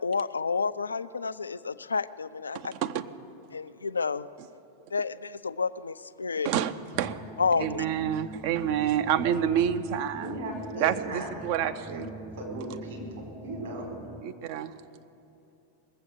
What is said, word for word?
or or how you pronounce it is attractive, and I, I and you know that that's a welcoming spirit. Oh. Amen. Amen. I'm in the meantime. Yeah, that's this is what I should. So with people, you know. Yeah.